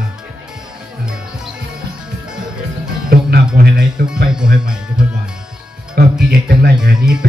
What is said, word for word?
ตกหนักบ่ให้ไหลตกไฟบ่ให้ใหม่ทุกคนว่าก็กิเลสจังไรกันนี้ไป